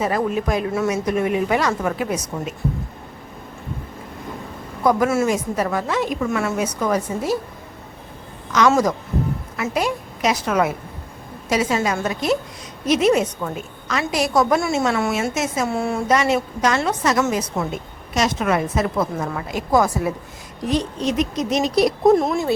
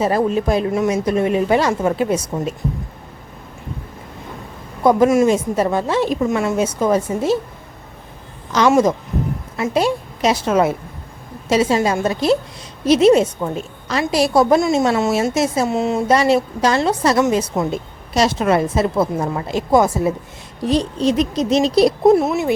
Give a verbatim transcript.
సరే ఉల్లిపాయలు మెంతులు వెల్లుల్లిపాయలు అంతవరకే వేసుకోండి. కొబ్బరి నూనె వేసిన తర్వాత ఇప్పుడు మనం వేసుకోవాల్సింది ఆముదం అంటే క్యాస్టర్ ఆయిల్ తెలుసండి అందరికీ. ఇది వేసుకోండి. అంటే కొబ్బరి నూనె మనం ఎంత వేసాము దాని దానిలో సగం వేసుకోండి. క్యాస్టర్ ఆయిల్ సరిపోతుంది అనమాట, ఎక్కువ అవసరం లేదు. ఇది ఇది దీనికి ఎక్కువ నూనె